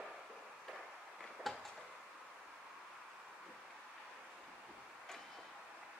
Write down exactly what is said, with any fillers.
(no speech)